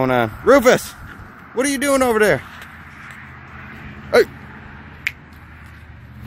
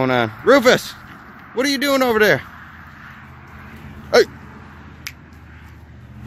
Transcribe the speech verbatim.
going on? Rufus, what are you doing over there? Hey.